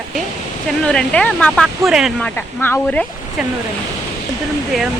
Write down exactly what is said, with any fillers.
చెన్నూరు అంటే మా పక్క ఊరే అనమాట, మా ఊరే చెన్నూరు అని. సముద్రం తీరం